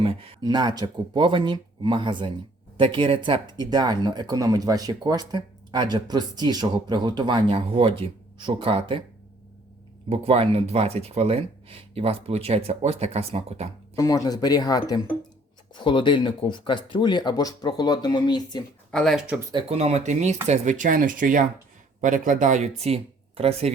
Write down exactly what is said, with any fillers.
наче куповані в магазині. Такий рецепт ідеально економить ваші кошти, адже простішого приготування годі шукати. Буквально двадцять хвилин і у вас виходить ось така смакота. Можна зберігати в холодильнику в кастрюлі або ж в прохолодному місці. Але щоб зекономити місце, звичайно, що я перекладаю ці красиві